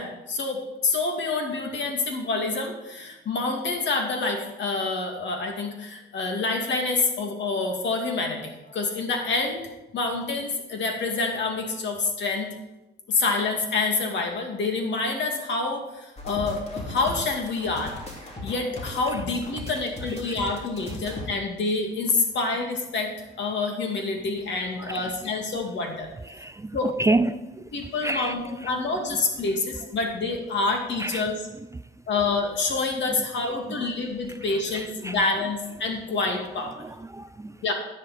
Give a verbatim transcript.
So, so beyond beauty and symbolism, mountains are the life. Uh, uh, I think uh, lifelines of, of for humanity. Because in the end, mountains represent a mixture of strength, silence, and survival. They remind us how uh, how shallow we are, yet how deeply connected we are to nature, and they inspire respect, uh, humility, and a sense of wonder. So, Okay. people mountains are not just places, but they are teachers, uh, showing us how to live with patience, balance, and quiet power. Yeah.